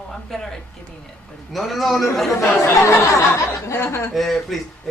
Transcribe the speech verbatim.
I'm better at getting it. But no, no, no, no, no, no, no. uh, please.